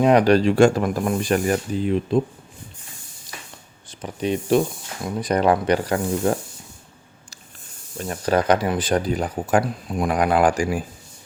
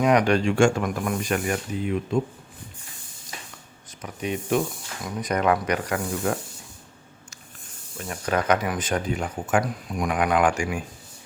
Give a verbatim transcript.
Ada juga teman-teman bisa lihat di YouTube seperti itu. Ini saya lampirkan juga banyak gerakan yang bisa dilakukan menggunakan alat ini.